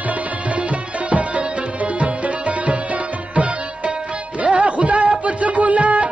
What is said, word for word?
(no speech)